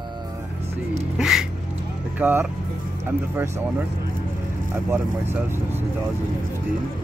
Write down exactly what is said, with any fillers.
Uh, see, the car, I'm the first owner. I bought it myself since two thousand fifteen.